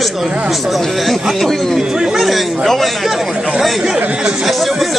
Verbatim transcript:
I thought he was going to be three minutes. No, we're not doing it.